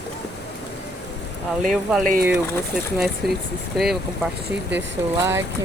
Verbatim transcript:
Valeu, valeu. Você que não é inscrito, se inscreva, compartilhe, deixe seu like.